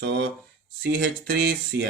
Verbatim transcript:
तो C H three C